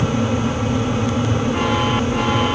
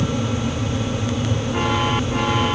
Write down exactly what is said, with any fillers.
(no speech)